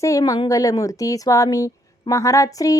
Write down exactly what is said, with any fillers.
चे मंगलमूर्ती स्वामी महाराज श्री